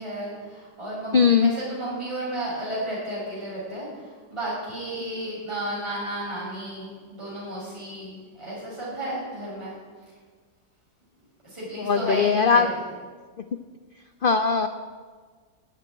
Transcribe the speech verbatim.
हुँ। वैसे तो मम्मी और मैं अलग रहते हैं, अकेले रहते हैं। बाकी ना, नाना नानी, दोनों मौसी, ऐसा सब है घर में। सिबलिंग्स बहुत तो है बढ़िया ही यार आप मेरे। हाँ।